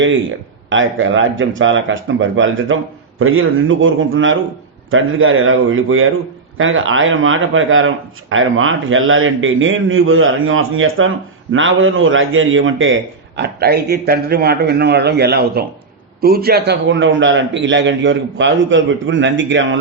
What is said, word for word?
ఆ యొక్క రాజ్యం చాలా కష్టం పరిపాలించడం. ప్రజలు నిన్ను కోరుకుంటున్నారు, తండ్రి గారు ఎలాగో వెళ్ళిపోయారు కనుక ఆయన మాట ప్రకారం ఆయన మాట చెల్లాలి అంటే నేను నీ బదులు అరణ్యవాసం చేస్తాను, నా బదులు నువ్వు రాజ్యాన్ని చేయమంటే అట్లా అయితే తండ్రి మాట విన్నవాళ్ళం ఎలా అవుతాం? తూచా తప్పకుండా ఉండాలంటే ఇలాగంటి వరకు పాదుకలు పెట్టుకుని నంది గ్రామంలో